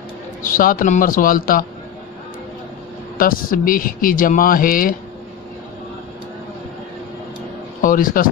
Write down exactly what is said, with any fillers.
सात नंबर सवाल था, तस्बीह की जमा है और इसका